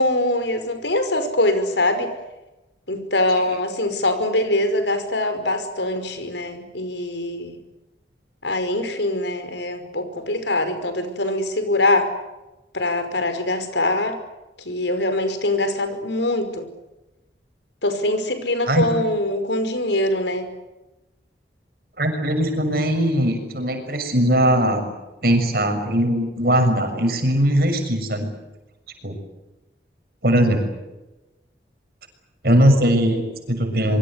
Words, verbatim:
unhas, não tem essas coisas, sabe? Então, assim, só com beleza gasta bastante, né? E aí, enfim, né? É um pouco complicado. Então, tô tentando me segurar pra parar de gastar, que eu realmente tenho gastado muito. Tô sem disciplina Ai, com, com dinheiro, né? às vezes tu nem, tu nem precisa pensar em guardar, e sim investir, sabe? Tipo, por exemplo, eu não sei se tu tem